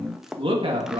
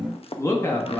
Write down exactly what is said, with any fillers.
lookout